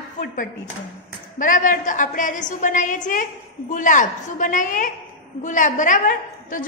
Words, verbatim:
ફૂટપટ્ટી છે, બરાબર। તો આપણે આજે શું બનાવીએ છીએ? ગુલાબ। શું બનાવીએ? ગુલાબ, બરાબર। તો